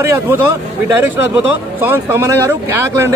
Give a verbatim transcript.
అద్భుతం, మీ డైరెక్షన్ అద్భుతం, సాంగ్స్ తమన్నా గారు క్యాక్లండి.